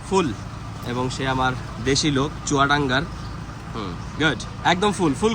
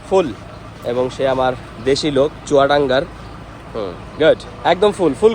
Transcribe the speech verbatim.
ফুল, এবং সে আমার দেশি লোক চুয়াডাঙ্গার। হুম, গুড, একদম ফুল ফুল